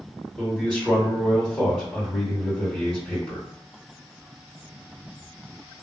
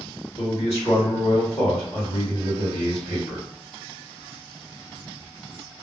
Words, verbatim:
There will be a stronger royal thought on reading the Levier paper.